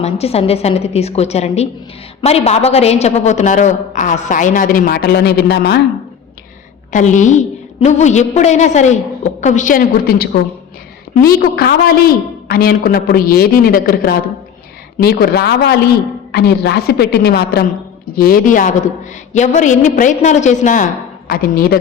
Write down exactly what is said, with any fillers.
మంచి సందేశాన్ని తీసుకొచ్చారండి. మరి బాబాగారు ఏం చెప్పబోతున్నారో ఆ సాయినాథుని మాటల్లోనే విందామా? తల్లి, నువ్వు ఎప్పుడైనా సరే ఒక్క విషయాన్ని గుర్తుంచుకో. నీకు కావాలి అని అనుకున్నప్పుడు ఏది నీ దగ్గరకు రాదు. నీకు రావాలి అని రాసి పెట్టింది మాత్రం ఏది ఆగదు. ఎవరు ఎన్ని ప్రయత్నాలు చేసినా అది నీ దగ్గర